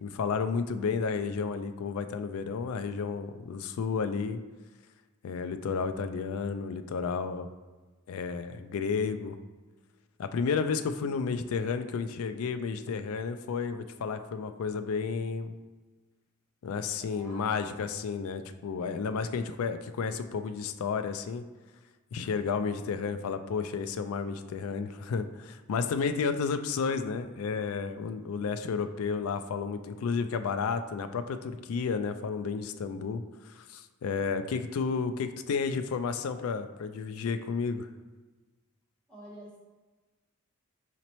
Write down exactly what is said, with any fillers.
Me falaram muito bem da região ali, como vai estar no verão, a região do sul ali, é, litoral italiano, litoral é, grego. A primeira vez que eu fui no Mediterrâneo, que eu enxerguei o Mediterrâneo, foi, vou te falar que foi uma coisa bem, assim, mágica, assim, né? Tipo, ainda mais que a gente conhe- que conhece um pouco de história, assim, enxergar o Mediterrâneo e falar, poxa, esse é o mar Mediterrâneo. Mas também tem outras opções, né? É, o, o leste europeu lá falam muito, inclusive que é barato, né? A própria Turquia, né? Falam bem de Istambul. É, o que que tu, o que que tu tem aí de informação para para dividir aí comigo? Olha,